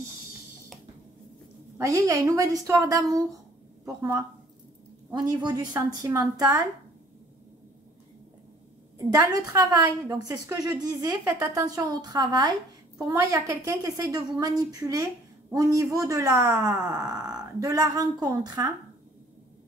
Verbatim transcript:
Vous voyez, il y a une nouvelle histoire d'amour pour moi. Au niveau du sentimental. Dans le travail. Donc, c'est ce que je disais. Faites attention au travail. Pour moi, il y a quelqu'un qui essaye de vous manipuler au niveau de la, de la rencontre. Hein.